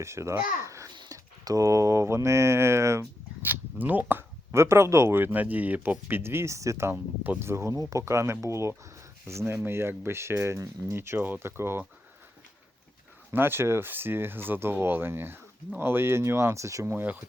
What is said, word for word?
ще, да? То вони, ну, виправдовують надії по підвісці, там, по двигуну поки не було. З ними якби ще нічого такого. Наче всі задоволені. Ну, але є нюанси, чому я